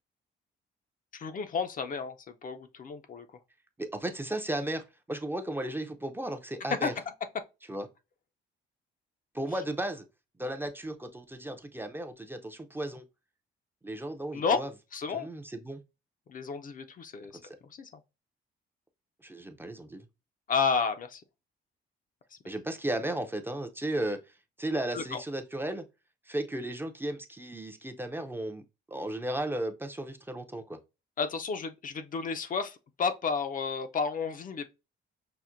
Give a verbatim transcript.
Je peux comprendre, c'est amer, hein, c'est pas au goût de tout le monde pour le coup. Mais en fait, c'est ça, c'est amer. Moi, je comprends pas comment les gens ils font pour boire alors que c'est amer, tu vois? Pour moi, de base, dans la nature, quand on te dit un truc est amer, on te dit: «Attention, poison». Les gens, non, ils Non, boivent. forcément. «Mmh, c'est bon». Les endives et tout, c'est Quand c'est c'est amer aussi ça. je j'aime pas les endives. Ah merci. Ah c'est Mais bien. j'aime pas ce qui est amer en fait, hein. Tu sais, heu, tu sais la la D'accord. sélection naturelle fait que les gens qui aiment ce qui ce qui est amer vont en général, heu, pas survivre très longtemps, quoi. Attention, je vais je vais te donner soif, pas par, heu, par envie, mais